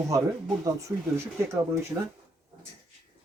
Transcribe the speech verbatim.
buharı. Buradan suyu dönüşüp tekrar bunun içine